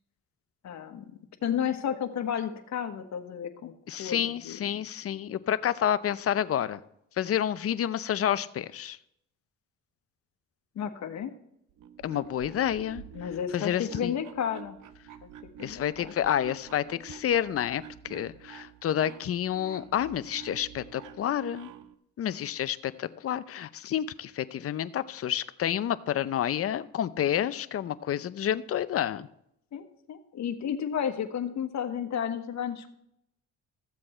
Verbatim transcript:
Ahm, portanto, não é só aquele trabalho de casa, estás a ver, com Sim, flores sim, e. sim. Eu por acaso estava a pensar agora, fazer um vídeo massajar os pés. Ok. É uma boa ideia. Mas esse Fazer vai ter que assim. vender caro. Vai ter que Esse vender vai ter que. caro. Ah, esse vai ter que ser, não é? Porque toda aqui um. Ah, mas isto é espetacular. Mas isto é espetacular. Sim, porque efetivamente há pessoas que têm uma paranoia com pés, que é uma coisa de gente doida. Sim, sim. E, e tu vais ver, quando começares a entrar nisto, vai-nos